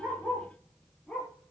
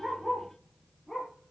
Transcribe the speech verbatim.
(no speech)